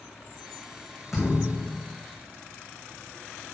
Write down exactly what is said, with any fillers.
(no speech)